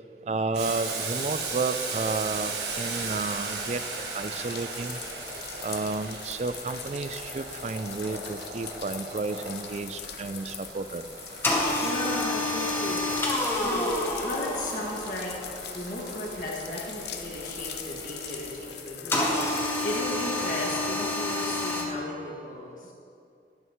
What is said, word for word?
Uh, remote work uh, can uh, get isolating, um, so companies should find way to keep uh, employees engaged and supported. Yeah, definitely. So now it sounds like remote work has definitely reshaped the daily routine for groups. It would be interesting to see how it evolves.